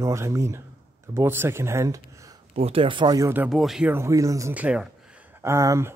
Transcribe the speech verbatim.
You know what I mean? They're both second hand, both there for you. They're both here in Whelan's and Clare. Um,